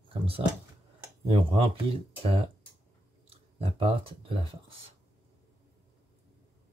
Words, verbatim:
comme ça, et on remplit la, la pâte de la farce.